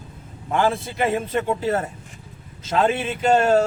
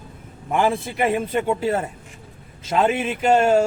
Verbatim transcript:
ಮಾನಸಿಕ ಹಿಂಸೆ ಕೊಟ್ಟಿದ್ದಾರೆ, ಶಾರೀರಿಕ